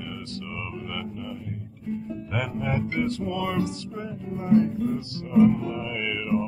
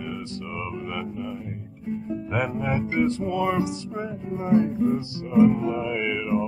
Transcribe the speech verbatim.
of the night, then let this warmth spread like the sunlight.